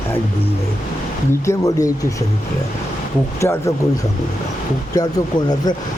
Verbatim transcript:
आज बुरी राहील. गीतेमध्ये येते सगळीकडे फुकटाचं कोणी सांगू नका. फुकटाचं कोणाचं